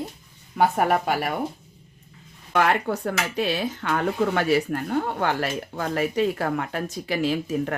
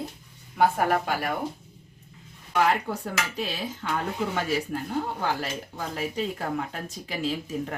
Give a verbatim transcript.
మసాలా పలావ్. వారి కోసం అయితే ఆలు కుర్మా చేసినాను. వాళ్ళ వాళ్ళైతే ఇక మటన్ చికెన్ ఏం తినరు.